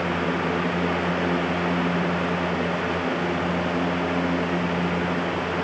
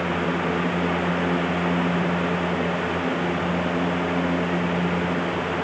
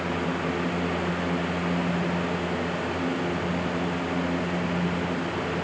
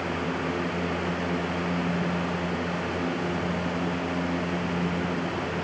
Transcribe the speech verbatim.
(no speech)